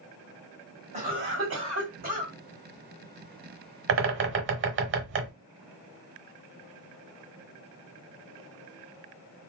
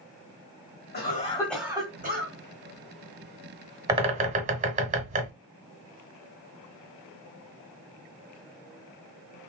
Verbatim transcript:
(no speech)